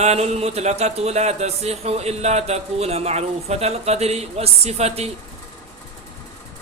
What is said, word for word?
المطلقة لا تصح إلا تكون معروفة القدر والصفة